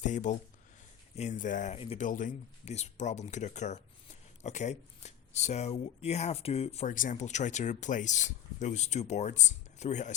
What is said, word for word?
table in the in the building, this problem could occur. Okay, so you have to, for example, try to replace those two boards through a